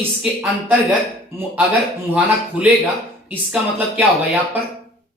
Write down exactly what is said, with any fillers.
इसके अंतर्गत अगर मुहाना खुलेगा इसका मतलब क्या होगा, यहाँ पर